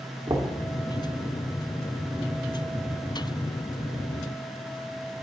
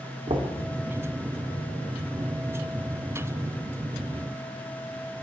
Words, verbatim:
(no speech)